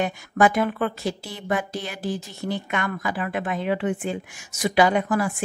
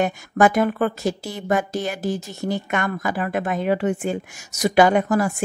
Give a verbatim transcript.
বা তেওঁলোকৰ খেতি বাতি আদি যিখিনি কাম সাধাৰণতে বাহিৰত হৈছিল চোতাল এখন আছিল